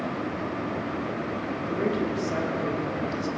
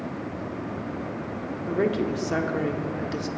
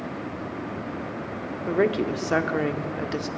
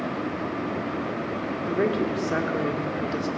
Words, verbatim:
A regular saccharin does